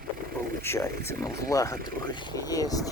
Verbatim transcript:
получается. Ну, влага трохи есть.